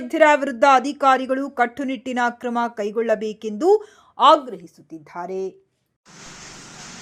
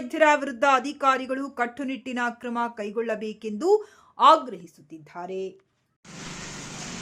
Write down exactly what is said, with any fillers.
ವೈದ್ಯರ ವಿರುದ್ಧ ಅಧಿಕಾರಿಗಳು ಕಟ್ಟುನಿಟ್ಟಿನ ಕ್ರಮ ಕೈಗೊಳ್ಳಬೇಕೆಂದು ಆಗ್ರಹಿಸುತ್ತಿದ್ದಾರೆ.